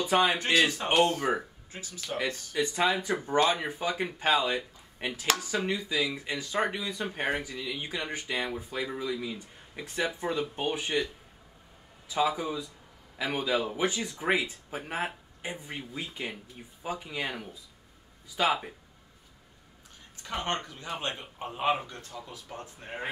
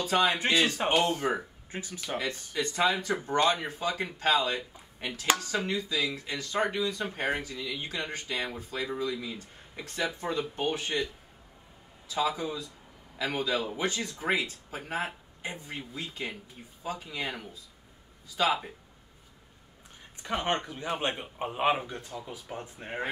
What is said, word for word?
time Drink is over. Drink some stuff. It's it's time to broaden your fucking palate and taste some new things and start doing some pairings, and you can understand what flavor really means. Except for the bullshit tacos and Modelo, which is great, but not every weekend. You fucking animals, stop it. It's kind of hard because we have like a, a lot of good taco spots in the area.